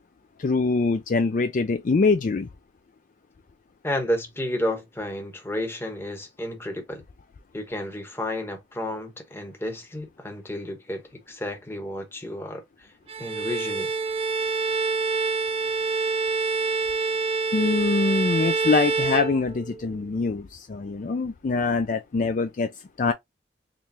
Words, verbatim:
through generated imagery. And the speed of uh, iteration is incredible. You can refine a prompt endlessly until you get exactly what you are envisioning. Hmm, it's like having a digital muse, uh, you know, uh, that never gets tired.